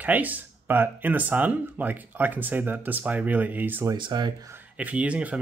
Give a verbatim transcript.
case, but in the sun, like I can see that display really easily. So if you're using it for